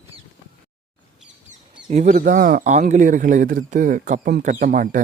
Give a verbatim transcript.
இவர் தான் ஆங்கிலேயர்களை எதிர்த்து கப்பம் கட்ட மாட்டேன்